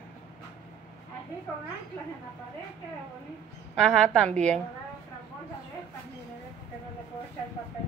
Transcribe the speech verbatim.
Así con anclas en la pared queda bonito. Ajá, también. Ahora otra bolsa de estas, mire, porque no le puedo echar papel.